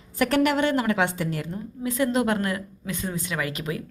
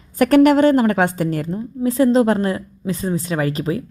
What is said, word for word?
Second അവർ നമ്മുടെ class തന്നെയായിരുന്നു. Miss എന്തോ പറഞ്ഞ് മിസ് മിസ്സിൻ്റെ വഴിക്ക് പോയി.